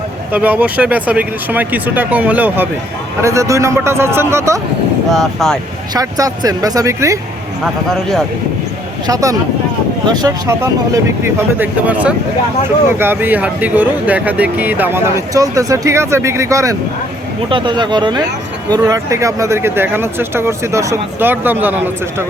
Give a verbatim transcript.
তবে অবশ্যই বেচা বিক্রির সময় কিছুটা কম হলেও হবে। আর এই যে দুই নম্বরটা চাচ্ছেন কত? ষাট ষাট চাচ্ছেন, বেচা বিক্রি সাতান্ন। দর্শক সাতান্ন হলে বিক্রি হবে। দেখতে পাচ্ছেন শুকনো গাভী হাড্ডি গরু, দেখা দেখি দামাদামি চলতেছে। ঠিক আছে, বিক্রি করেন। মোটা তাজা করণে গরুর হাট থেকে আপনাদেরকে দেখানোর চেষ্টা করছি দর্শক, দরদাম জানানোর চেষ্টা করছি।